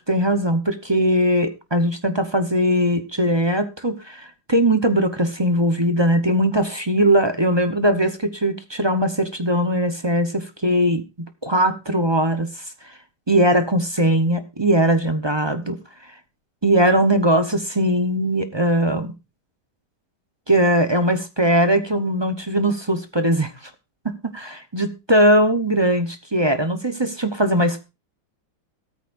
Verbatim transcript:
Tem razão, porque a gente tenta fazer direto, tem muita burocracia envolvida, né? Tem muita fila. Eu lembro da vez que eu tive que tirar uma certidão no I N S S, eu fiquei quatro horas e era com senha e era agendado e era um negócio assim, eh, que é é uma espera que eu não tive no SUS, por exemplo, de tão grande que era. Não sei se vocês tinham que fazer mais.